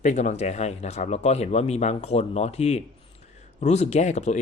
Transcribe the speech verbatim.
เป็นกำลังใจให้นะครับแล้วก็เห็นว่ามีบางคนเนาะที่รู้สึกแย่กับตัวเอง